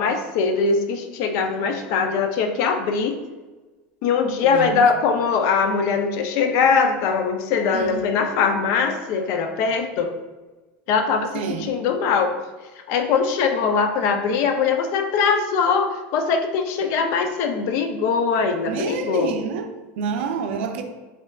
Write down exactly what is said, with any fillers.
mais cedo, eles que chegavam mais tarde, ela tinha que abrir. E um dia, ela ainda, como a mulher não tinha chegado, estava muito cedo, ela ainda foi na farmácia, que era perto, ela estava se sentindo mal. Aí quando chegou lá para abrir, a mulher, você atrasou, você que tem que chegar mais cedo, brigou ainda, brigou. Menina, não, ela que